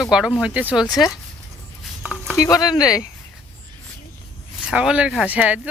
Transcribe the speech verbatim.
গরম হইতে চলছে। কি করেন রে? ছাগলের ঘাস। হ্যাঁ